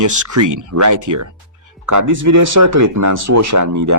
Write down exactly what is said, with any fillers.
your screen right here, because this video is circulating on social media